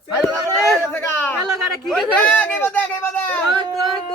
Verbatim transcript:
কি